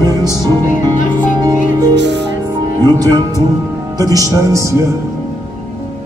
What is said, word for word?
E o tempo da distância